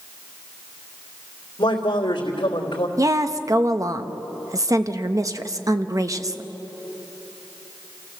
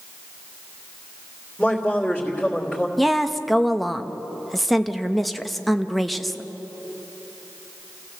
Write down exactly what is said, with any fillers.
My father has become unconscious. Yes, go along, assented her mistress ungraciously.